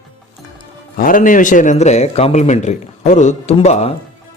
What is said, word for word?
ಆರನೇ ವಿಷಯ ಏನಂದರೆ ಕಾಂಪ್ಲಿಮೆಂಟ್ರಿ. ಅವರು ತುಂಬ